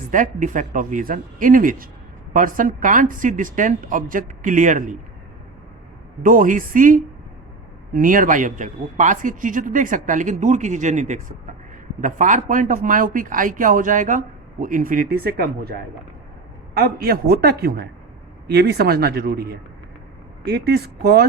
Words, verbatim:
that defect of vision in which person can't see distant object clearly though he see nearby object. वो पास की चीजें तो देख सकता है लेकिन दूर की चीजें नहीं देख सकता. The far point of myopic eye क्या हो जाएगा, वो इन्फिनिटी से कम हो जाएगा. अब ये होता क्यों है ये भी समझना जरूरी है. It is cause